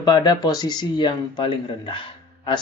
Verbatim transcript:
pada posisi yang paling rendah.